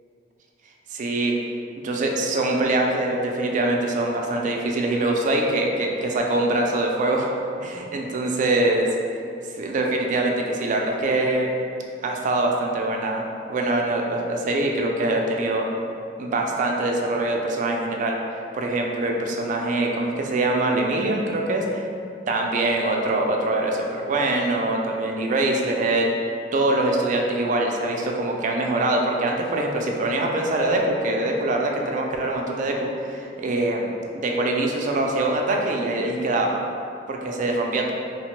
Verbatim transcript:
Sí, yo sé, son peleas que definitivamente son bastante difíciles y me gustó ahí que, que, que sacó un brazo de fuego. Entonces, sí, definitivamente que sí, la verdad es que ha estado bastante buena, buena la, la- la serie y creo que ha tenido bastante desarrollo de personaje en general. Por ejemplo, el personaje, ¿cómo es que se llama? Emilio, creo que es. También otro, otro héroe súper bueno, también Eraserhead, todos los estudiantes igual se ha visto como que han mejorado, porque antes, por ejemplo, si poníamos a pensar en Deku, que Deku, la verdad que tenemos que hablar un montón de Deku, eh, Deku al inicio solo hacía un ataque y ahí quedaba, porque se rompía todo.